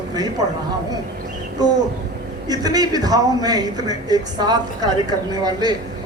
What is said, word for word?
नहीं पढ़ रहा हूँ, तो इतनी विधाओं में इतने एक साथ कार्य करने वाले